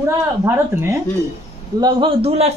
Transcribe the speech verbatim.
पूरा भारत में लगभग दो लाख